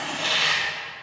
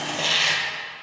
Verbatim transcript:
(no speech)